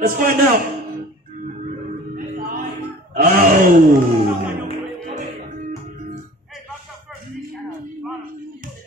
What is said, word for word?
Let's find out. Oh.